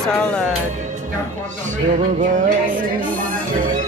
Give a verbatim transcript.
Salad.